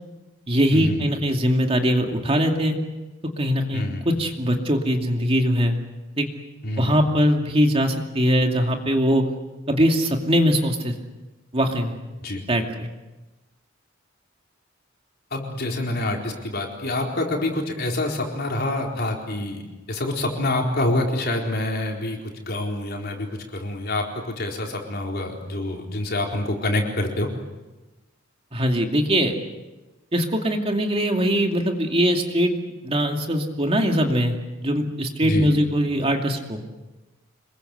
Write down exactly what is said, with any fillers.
यही कहीं न कहीं ज़िम्मेदारी अगर उठा लेते हैं, तो कहीं न कहीं हुँ, कुछ बच्चों की ज़िंदगी जो है, एक हुँ, वहाँ पर भी जा सकती है जहाँ पे वो कभी सपने में सोचते थे। वाक़ई में, जी। That's it. अब जैसे मैंने आर्टिस्ट की बात की, आपका कभी कुछ ऐसा सपना रहा था कि ऐसा कुछ सपना आपका होगा कि शायद मैं भी कुछ गाऊँ या मैं भी कुछ करूँ या आपका कुछ ऐसा सपना होगा जो जिनसे आप उनको कनेक्ट करते हो? हाँ जी, देखिए इसको कनेक्ट करने के लिए वही मतलब ये स्ट्रीट डांसर्स को ना ये सब में, जो स्ट्रीट जी, म्यूज़िक वाली आर्टिस्ट को,